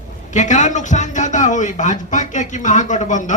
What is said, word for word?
केकरा नुकसान ज्यादा होई, भाजपा के कि महागठबंधन?